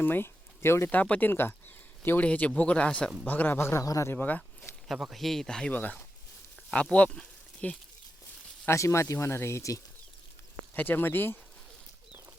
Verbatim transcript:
मी जेवढे तापतीन का तेवढे ह्याचे भोगरा असं भगरा भगरा होणार आहे बघा. ह्या बघा हे इथं आहे बघा, आपोआप हे अशी माती होणार आहे ह्याची. ह्याच्यामध्ये